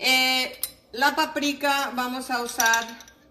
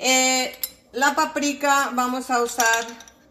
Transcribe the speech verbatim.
Eh, la paprika vamos a usar